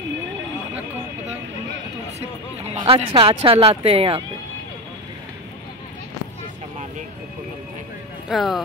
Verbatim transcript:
अच्छा अच्छा लाते हैं यहाँ पे।